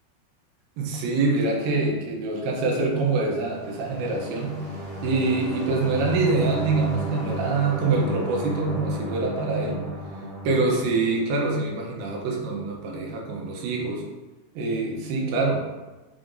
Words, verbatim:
Sí, mira que, que yo alcancé a ser como de esa, de esa generación y, y pues no era ni ideal, digamos que no era como el propósito, como si fuera para él, pero sí, claro, se me imaginaba pues con una pareja, con unos hijos, eh, sí, claro.